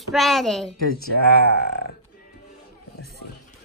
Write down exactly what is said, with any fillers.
Ready. Good job. Let's see.